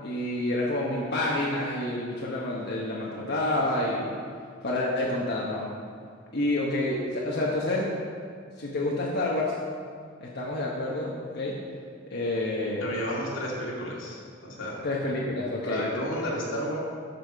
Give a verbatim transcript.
y era como mil páginas y el bicho la, mal- eh, la maltrataba y para de contar, ¿no? Y, ok, o sea, entonces, si te gusta Star Wars, estamos de acuerdo, ¿ok? Pero Eh, llevamos tres películas. O sea, Tres películas, ok. la de Dune, la de Star Wars.